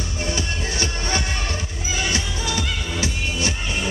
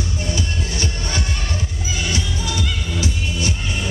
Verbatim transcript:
(no speech)